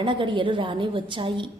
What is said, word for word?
మరణగడియలు రానే వచ్చాయి.